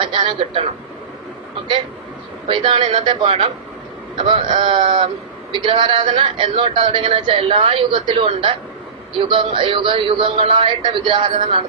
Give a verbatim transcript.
ജ്ഞാനം കിട്ടണം. ഓക്കെ, അപ്പൊ ഇതാണ് ഇന്നത്തെ പാഠം. അപ്പൊ വിഗ്രഹാരാധന എന്നോട്ട് അവിടെ എങ്ങനെ വെച്ചാൽ എല്ലാ യുഗത്തിലും ഉണ്ട്. യുഗ യുഗ യുഗങ്ങളായിട്ട് വിഗ്രഹാരാധന നടത്തും.